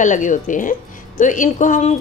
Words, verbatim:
लगे होते हैं, तो इनको हम